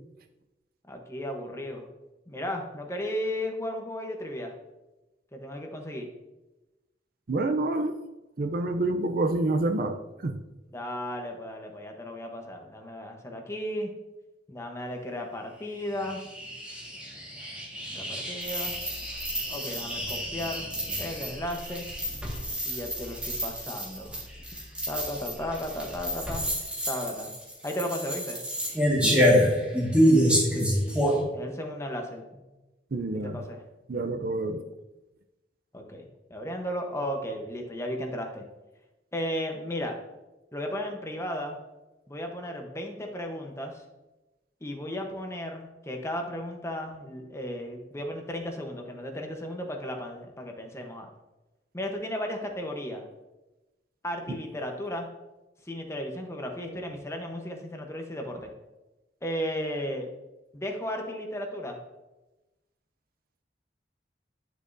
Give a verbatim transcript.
Aquí aburrido. Mira, ¿no queréis jugar un juego ahí de trivia? Que tengo que conseguir. Bueno, yo también estoy un poco sin hacer nada. Dale, pues dale, pues ya te lo voy a pasar. Dame hacer aquí. Dame darle crear partida. La partida. Ok, déjame copiar el enlace. Y ya te lo estoy pasando. Ta, ta, ta, ta, ta, ta, ta, ta, ta, ta. Ahí te lo pasé, ¿viste? And share. You do this because it's important. El segundo enlace. Sí, ya te pasé. Ya lo acabo de ver. Ok, abriéndolo. Ok, listo, ya vi que entraste. Eh, mira, lo voy a poner en privada. Voy a poner veinte preguntas. Y voy a poner que cada pregunta, eh, voy a poner treinta segundos, que nos dé treinta segundos para que, la, para que pensemos. Mira, esto tiene varias categorías. Arte y literatura, cine y televisión, geografía, historia, miscelánea, música, ciencias naturales y deporte. Eh, ¿Dejo arte y literatura?